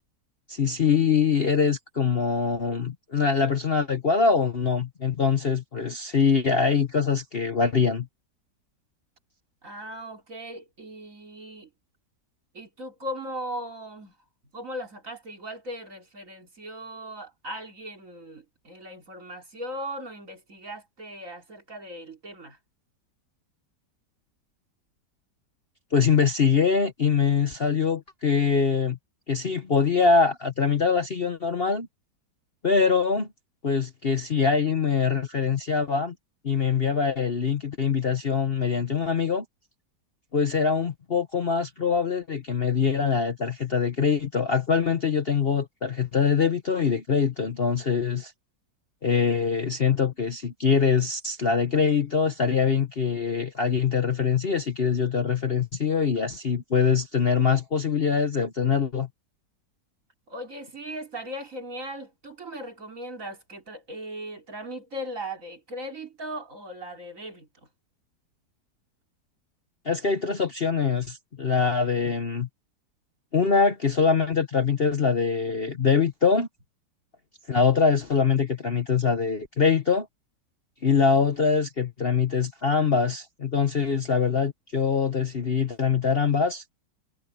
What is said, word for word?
si sí eres como la, la persona adecuada o no. Entonces, pues sí, hay cosas que varían. Ah, ok. ¿Y, y tú cómo, cómo la sacaste? ¿Igual te referenció alguien eh, la información o investigaste acerca del tema? Pues investigué y me salió que, que sí, podía tramitar la silla normal, pero pues que si ahí me referenciaba y me enviaba el link de invitación mediante un amigo, pues era un poco más probable de que me dieran la tarjeta de crédito. Actualmente yo tengo tarjeta de débito y de crédito, entonces eh, siento que si quieres la de crédito, estaría bien que alguien te referencie. Si quieres, yo te referencio y así puedes tener más posibilidades de obtenerlo. Oye, sí, estaría genial. ¿Tú qué me recomiendas? ¿Que tra- eh, tramite la de crédito o la de débito? Es que hay tres opciones. La de mm, una que solamente tramites la de débito, la otra es solamente que tramites la de crédito y la otra es que tramites ambas. Entonces, la verdad, yo decidí tramitar ambas